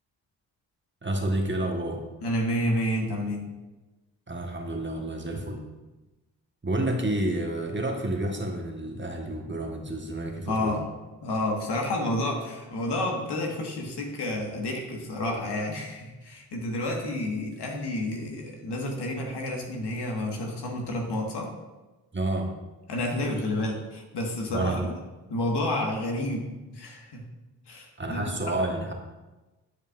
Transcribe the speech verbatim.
يا صديقي، ايه الاخبار؟ انا مية مية، انت عامل ايه؟ انا الحمد لله والله زي الفل. بقول لك ايه ايه رايك في اللي بيحصل بين الاهلي وبيراميدز والزمالك الفتره دي؟ اه اه بصراحة الموضوع الموضوع ابتدى يخش في سكة ضحك بصراحة يعني. انت دلوقتي الاهلي نزل تقريبا حاجة رسمي ان هي مش هتخصم له ثلاث نقط، صح؟ اه. انا اهلاوي خلي بالك، بس وانا بصراحة برضه الموضوع غريب. انا حاسه اه يعني حق.